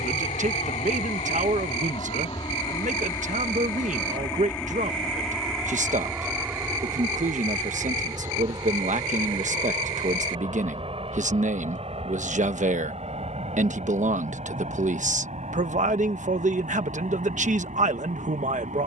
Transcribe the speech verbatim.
to take the Maiden Tower of Windsor and make a tambourine or a great drum of it. She stopped. The conclusion of her sentence would have been lacking in respect towards the beginning. His name was Javert, and he belonged to the police. Providing for the inhabitant of the Cheese Island whom I had brought